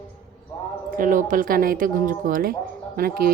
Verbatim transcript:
ఇట్లా లోపలికనైతే గుంజుకోవాలి మనకి